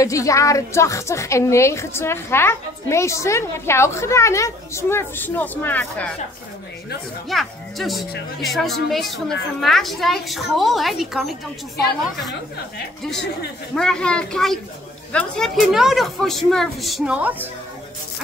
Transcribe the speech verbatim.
De jaren tachtig en negentig, hè? Meesten, heb jij ook gedaan, hè? Smurfensnot maken. Ja, dus is trouwens de meester van de Van Maasdijk school, hè? Die kan ik dan toevallig. Dus, maar uh, kijk, wat heb je nodig voor smurfensnot?